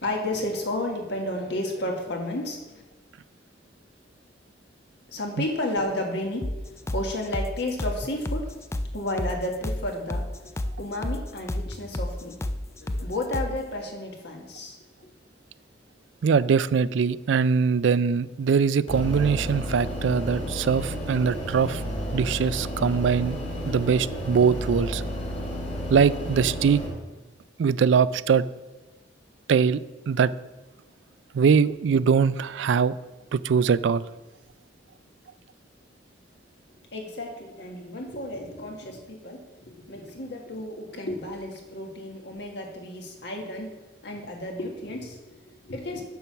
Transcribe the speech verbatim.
I guess it's all depend on taste performance. Some people love the briny, ocean-like taste of seafood, while others prefer the umami and richness of meat. Both have their passionate fans. Yeah, definitely. And then there is a combination factor that surf and the truff dishes combine the best both worlds. Like the steak with the lobster tail, that way you don't have to choose at all. Exactly, and even for health conscious people, mixing the two can balance protein, omega threes, iron, and other nutrients. It can